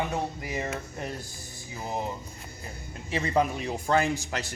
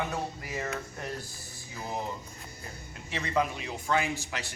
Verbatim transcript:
Bundle there is your, in every bundle, your frames basically